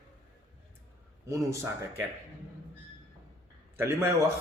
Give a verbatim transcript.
mënul saaga kenn te li may wax